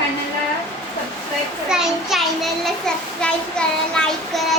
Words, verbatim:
चॅनलला सबस्क्राईब चॅनलला सबस्क्राईब करा, लाईक करा,